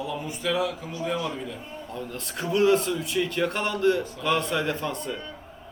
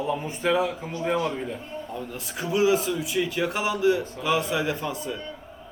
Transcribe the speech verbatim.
Valla Muslera kımıldayamadı bile. Abi nasıl kıpırdasın? üçe iki yakalandı Galatasaray defansı.